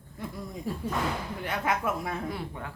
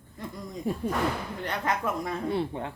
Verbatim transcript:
ไม่ได้เอาขากล่องมาอืม